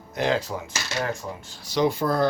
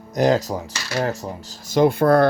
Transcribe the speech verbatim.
Excellent, excellent. So far,